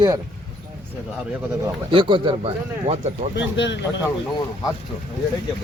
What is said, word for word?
એકોતેર બાય બોતેર અઠાણું નવ્વાણું સાતસો